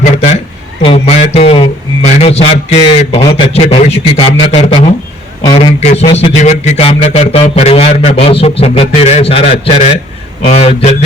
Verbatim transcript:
करता है। तो मैं तो मेहनूद साहब के बहुत अच्छे भविष्य की कामना करता हूं और उनके स्वस्थ जीवन की कामना करता हूं। परिवार में बहुत सुख समृद्धि रहे, सारा अच्छा रहे और जल्दी